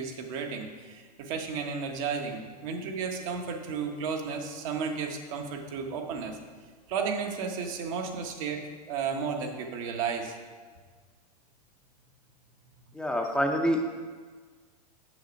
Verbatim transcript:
is liberating, refreshing, and energizing. Winter gives comfort through closeness, summer gives comfort through openness. Clothing influences emotional state uh, more than people realize. Yeah, finally,